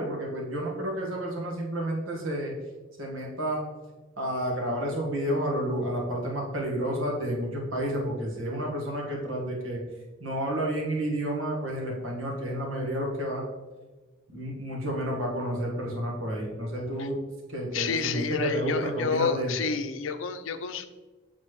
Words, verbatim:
porque pues yo no creo que esa persona simplemente se, se meta a grabar esos videos a, los, a las partes más peligrosas de muchos países, porque si es una persona que tras de que no habla bien el idioma, pues el español, que es la mayoría de los que van, mucho menos va a conocer personas por ahí. No sé tú qué... Sí, sí, yo, yo, yo, sí, yo, yo consumo